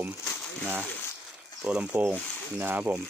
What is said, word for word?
ผมนะตัวลำโพงนะครับผม